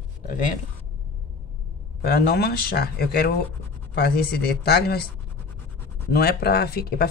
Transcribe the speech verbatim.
Tá vendo? Pra não manchar. Eu quero fazer esse detalhe, mas não é pra ficar...